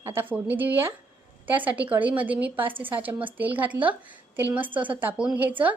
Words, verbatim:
आता फोडणी देऊया। त्यासाठी कढईमध्ये मी पाच ते सहा चम्मच तेल घातलं। तेल मस्त असं तापवून घ्यायचं।